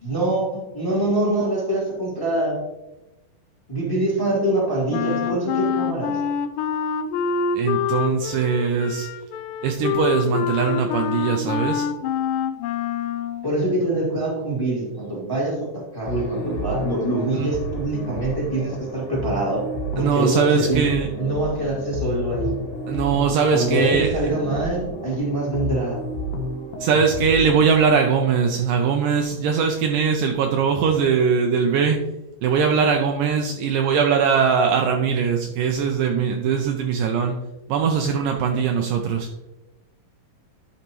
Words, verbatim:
No, no, no, no, no, la esperanza comprada. Vi- Vivís parte de una pandilla, es por eso quiero cámaras. Entonces, es tiempo de desmantelar una pandilla, ¿sabes? Por eso hay que tener cuidado con Billy. Cuando vayas a atacarlo y cuando va- lo, lo humilles públicamente, tienes que estar preparado. No, Porque sabes él que... no va a quedarse solo ahí. No, sabes Cuando él salga que... mal, alguien más vendrá. ¿Sabes qué? Le voy a hablar a Gómez. A Gómez, ya sabes quién es, el cuatro ojos de, del B. Le voy a hablar a Gómez y le voy a hablar a, a Ramírez, que ese es de mi, ese es de mi salón. Vamos a hacer una pandilla nosotros.